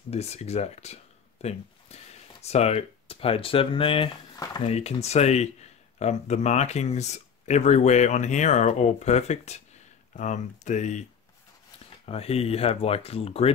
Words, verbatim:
this exact thing. So it's page seven there. Now you can see um, the markings everywhere on here are all perfect. Um, the uh, here you have like little grid